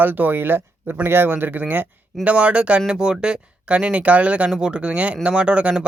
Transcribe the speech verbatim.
பால் தொகையில் விற்பனைக்காக வந்திருக்குதுங்க. இந்த மாடு கன்று போட்டு கன்று இன்னைக்கு காலையில் கன்று போட்டிருக்குதுங்க. இந்த மாட்டோட கன்று